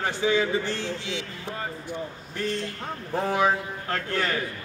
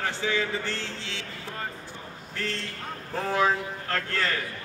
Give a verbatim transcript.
I say unto thee, ye must be born again.